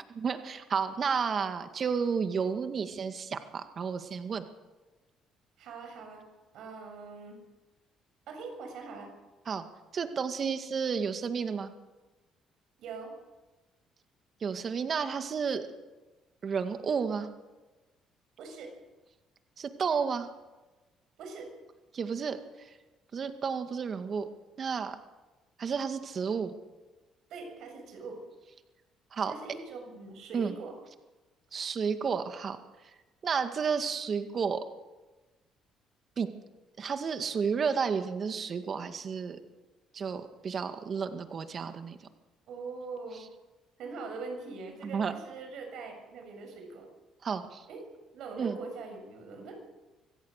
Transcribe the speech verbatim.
好，那就由你先想吧，然后我先问。好啊，好啊，嗯，OK，我想好了，好，这东西是有生命的吗？有，有生命，那它是人物吗？不是，是动物吗？不是，也不是，不是动物，不是人物，那还是它是植物？对，它是植物，它好，是一诶，种水嗯，果，水果好，那这个水果比它是属于热带雨林的水果，还是就比较冷的国家的那种？哦，很好的问题耶，这个它是热带那边的水果，好，诶，冷的国嗯，家有没有冷的？